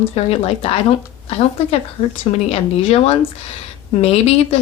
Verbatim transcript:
It's very like that. I don't I don't think I've heard too many Amnesia ones. Maybe the